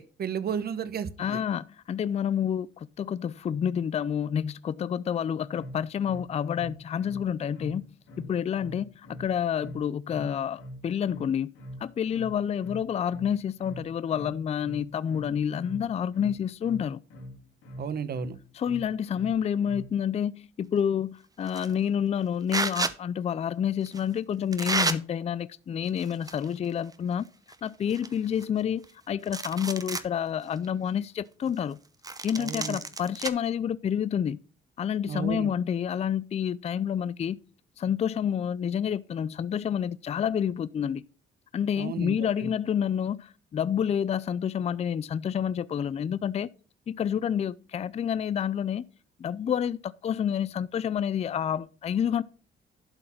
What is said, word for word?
పెళ్లి భోజనం ఆ! దొరికేస్తుంది. అంటే మనము కొత్త కొత్త ఫుడ్‌ని తింటాము. నెక్స్ట్ కొత్త కొత్త వాళ్ళు అక్కడ పరిచయం అవ్ అవ్వడానికి ఛాన్సెస్ గూడా ఉంటాయి. అంటే ఇప్పుడు ఎట్లా అంటే అక్కడ ఇప్పుడు ఒక పెళ్ళనుకోండి. ఆ పెళ్ళిలో వాళ్ళు ఎవరో ఒకళ్ళు ఆర్గనైజ్ చేస్తా ఉంటారు. ఎవరు వాళ్ళ అన్న అని, తమ్ముడని ఈళ్ళందరూ ఆర్గనైజ్ చేస్తూ ఉంటారు. అవునండి. అవును. సో, ఇలాంటి సమయంలో ఏమైతుందంటే, ఇప్పుడు ఆహ్, నేనున్నాను. నేను ఆహ్, అంటే వాళ్ళు ఆర్గనైజ్ చేస్తున్నారంటే కొంచెం నేను హెడ్ అయినా, నెక్స్ట్ నేనేమైనా సర్వ్ చేయాలనుకున్నా, నా పేరు పిలిచేసి మరి ఆహ్, ఇక్కడ సాంబారు, ఇక్కడ అన్నము అనేసి చెప్తుంటారు. ఏంటంటే అక్కడ అవునండి. పరిచయం అనేది కూడా పెరుగుతుంది. అలాంటి సమయం అవునండి. అంటే, అలాంటి టైంలో మనకి సంతోషము నిజంగా చెప్తున్నాను. సంతోషం అనేది చాలా పెరిగిపోతుందండి. అంటే అవునండి. మీరు అవునండి. అడిగినట్టు నన్ను డబ్బు లేదా సంతోషం అంటే నేను సంతోషం అని చెప్పగలను. ఎందుకంటే ఇక్కడ చూడండి క్యాటరింగ్ అనే దాంట్లోనే డబ్బు అనేది తక్కువొస్తుంది గానీ, సంతోషం అనేది ఆహ్, ఐదు గం